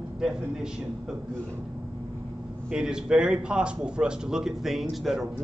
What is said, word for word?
definition of good. It is very possible for us to look at things that are